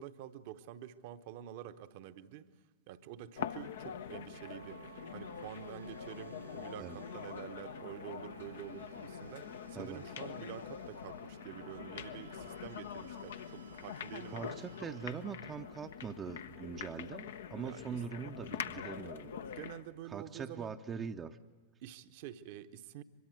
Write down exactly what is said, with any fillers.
kaldı. doksan beş puan falan alarak atanabildi. Ya o da çünkü çok endişeliydi. Hani puandan geçerim, mülakatta ne derler, öyle olur, böyle olur gibisinden. Sanırım şu an mülakat da kalkmış diye biliyorum. Yeni bir sistem getirmişler. Çok farklı değilim. Kalkacak dediler ama tam kalkmadı güncelde. Ama yani son durumunu da bilemiyorum. Genelde böyle kalkacak vaatleriydi. İş, şey, e, ismi